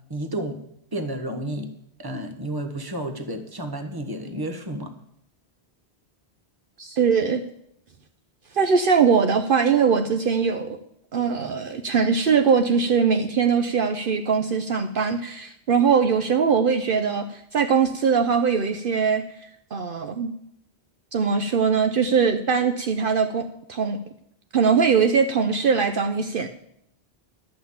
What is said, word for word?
移动变得容易，嗯，因为不受这个上班地点的约束嘛。是，但是像我的话，因为我之前有呃尝试过，就是每天都需要去公司上班，然后有时候我会觉得在公司的话会有一些呃怎么说呢，就是当其他的工同可能会有一些同事来找你显